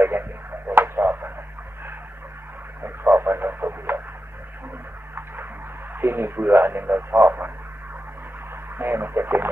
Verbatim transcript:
อย่างนี้เราไม่ชอบมันไม่ชอบมันเราก็เบื่อที่นี่เบื่ออันนึงเราชอบมันแม่มันจะเป็น